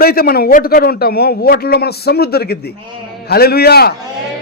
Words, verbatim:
ఎప్పుడైతే మనం ఓటు కాడ ఉంటామో ఓట్లలో మన సమృద్ధి దొరికిద్ది. హల్లెలూయా.